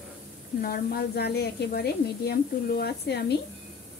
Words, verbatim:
normal জালে একেবারে medium to low আছে আমি